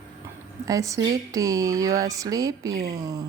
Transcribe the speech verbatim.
I sweetie, you are sleeping.